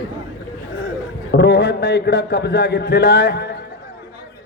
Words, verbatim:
रोहन इकडं कब्जा घेतलेला आहे.